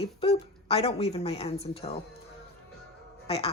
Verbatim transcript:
boop. I don't weave in my ends until I